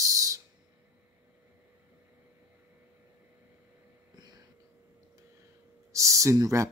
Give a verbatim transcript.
Sinrep